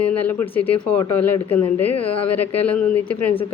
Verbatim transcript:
നല്ല പിടിച്ചിട്ട് ഫോട്ടോ എല്ലാം എടുക്കുന്നുണ്ട്. അവരൊക്കെ എല്ലാം നിന്നിട്ട് ഫ്രണ്ട്സ്